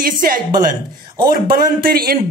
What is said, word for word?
से बुलंद और बुलंद तरीन